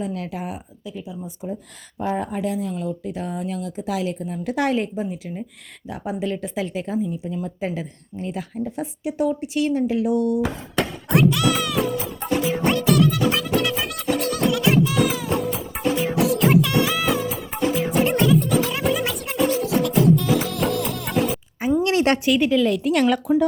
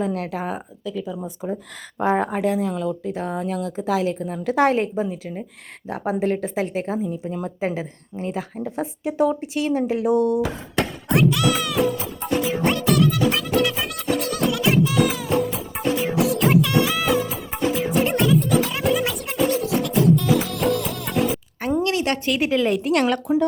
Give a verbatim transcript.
തന്നെയായിട്ട് ആ തെക്കിപ്പറമ്പ് സ്കൂൾ. അപ്പോൾ അവിടെയാണ് ഞങ്ങൾ ഒട്ട് ഇതാ ഞങ്ങൾക്ക് താഴേക്ക് എന്ന് പറഞ്ഞിട്ട് താഴേക്ക് വന്നിട്ടുണ്ട്. ഇതാ പന്തലിട്ട സ്ഥലത്തേക്കാണ് ഇനിയിപ്പോൾ ഞാൻ എത്തേണ്ടത്. അങ്ങനെ ഇതാ എൻ്റെ ഫസ്റ്റ് തോട്ട് ചെയ്യുന്നുണ്ടല്ലോ. അങ്ങനെ ഇതാ ചെയ്തിട്ടില്ലായിട്ട് ഞങ്ങളെ കൊണ്ട്